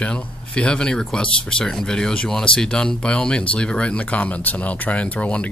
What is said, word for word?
channel. If you have any requests for certain videos you want to see done, by all means leave it right in the comments and I'll try and throw one together.